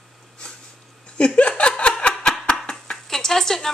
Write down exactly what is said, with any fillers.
Contestant number